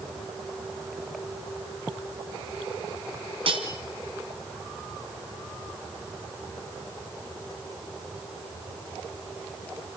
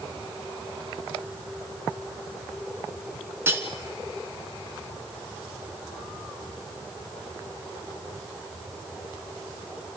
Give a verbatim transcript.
(no speech)